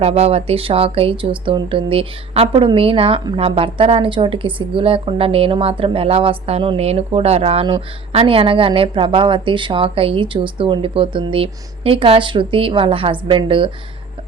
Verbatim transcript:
Prabhavati shock అయ్యి చూస్తూ ఉంటుంది. అప్పుడు మీనా, నా భర్త రాని చోటికి సిగ్గు లేకుండా నేను మాత్రం ఎలా వస్తాను, నేను కూడా రాను అని అనగానే ప్రభావతి షాక్ అయ్యి చూస్తూ ఉండిపోతుంది. ఇక శృతి వాళ్ళ హస్బెండ్